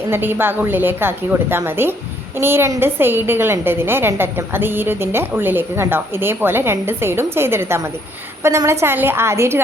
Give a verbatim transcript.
എന്നിട്ട് ഈ ഭാഗം ഉള്ളിലേക്ക് ആക്കി കൊടുത്താൽ മതി. ഇനി ഈ രണ്ട് സൈഡുകളുണ്ട് ഇതിന്, രണ്ടറ്റം, അത് ഈ ഒരു ഇതിൻ്റെ ഉള്ളിലേക്ക് കണ്ടോ, ഇതേപോലെ രണ്ട് സൈഡും ചെയ്തെടുത്താൽ മതി. അപ്പോൾ നമ്മളെ ചാനൽ ആദ്യമായിട്ട്